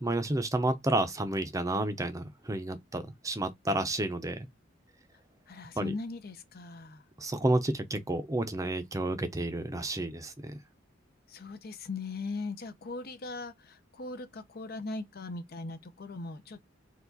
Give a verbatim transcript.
マイナスじゅうど下回ったら寒い日だなみたいな風になったしまったらしいので、やっあら、ぱり、そんなにですか。そこの地域は結構大きな影響を受けているらしいですね。そうですね。じゃあ氷が凍るか凍らないかみたいなところもちょっ